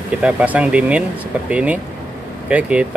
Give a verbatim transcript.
Kita pasang di min seperti ini. Oke, kita